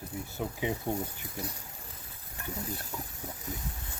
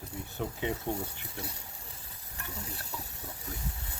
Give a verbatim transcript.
To be so careful with chicken, get these cooked properly.